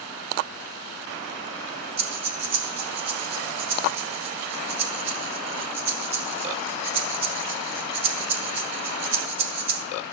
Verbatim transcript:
uh uh